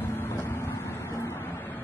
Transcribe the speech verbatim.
(no speech)